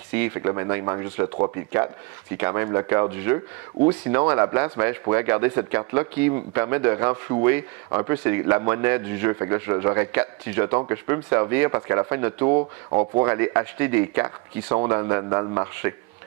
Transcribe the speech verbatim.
ici, fait que là maintenant il manque juste le trois puis le quatre, ce qui est quand même le cœur du jeu. Ou sinon à la place, ben, je pourrais garder cette carte-là qui me permet de renflouer un peu la monnaie du jeu. Fait que là j'aurais quatre petits jetons que je peux me servir parce qu'à la fin de notre tour, on va pouvoir aller acheter des cartes qui sont dans, dans, dans le marché.